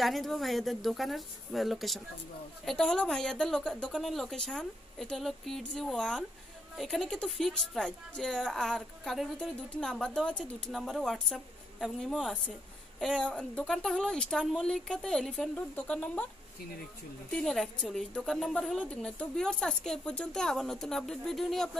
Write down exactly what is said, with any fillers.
জানিয়ে দেবো ভাইয়াদের দোকানের লোকেশন। এটা হলো ভাইয়াদের দোকানের লোকেশন। এটা হলো কিডজি ওয়ান। এখানে কিন্তু ফিক্সড প্রাইস যে, আর কার্ডের ভিতরে দুটি নাম্বার দেওয়া আছে, দুটি নাম্বারে হোয়াটসঅ্যাপ এবং ইমো আছে। দোকানটা হলো ইস্টার্ন মল্লিকাতে এলিফ্যান্ট রোড, দোকান নাম্বার তিনের একচল্লিশ। দোকান নাম্বার হলো দিন। তো ভিউয়ার্স, আজকে এই পর্যন্ত। আবার নতুন আপডেট ভিডিও নিয়ে